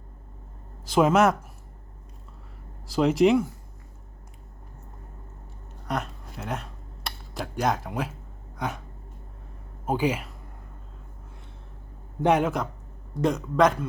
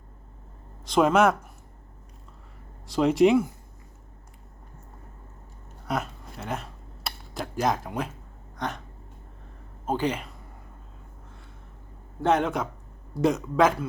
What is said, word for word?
สวยมากสวยจริงอ่ะเดี๋ยวนะจัดยากจังเว้ยอ่ะโอเคได้แล้วกับ The Batman